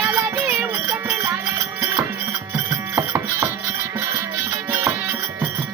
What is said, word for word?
(no speech)